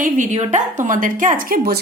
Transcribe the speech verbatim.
এই ভিডিওটা তোমাদেরকে আজকে বোঝাবো।